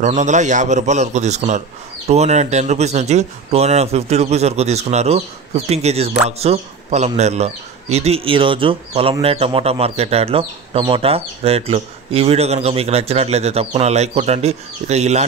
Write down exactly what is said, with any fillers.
రెండు వందల యాభై రూపాయల వరకు తీసుకున్నారు. Two hundred and ten rupees నుంచి two hundred and fifty rupees వరకు తీసుకున్నారు ఫిఫ్టీన్ కేజీస్ బాక్సు పొలంనేరులో. ఇది ఈరోజు పొలంనేరు టమోటా మార్కెట్ యార్డ్లో టమోటా రేట్లు. ఈ వీడియో కనుక మీకు నచ్చినట్లయితే తప్పకుండా లైక్ కొట్టండి. ఇక ఇలా